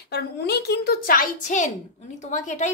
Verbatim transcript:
কারণ উনি কিন্তু চাইছেন, উনি তোমাকে এটাই